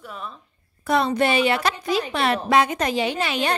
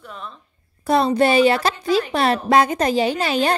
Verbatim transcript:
Còn về cách viết mà ba cái tờ giấy này á